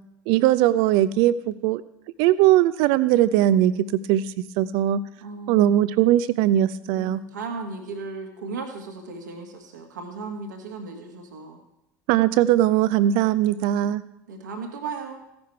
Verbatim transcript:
이거저거 얘기해 보고 일본 사람들에 대한 얘기도 들을 수 있어서 어 어. 너무 좋은 시간이었어요. 네. 다양한 얘기를 공유할 수 있어서 되게 재밌었어요. 감사합니다, 시간 내 주셔서. 아 저도 너무 감사합니다. 네. 다음에 또 봐요.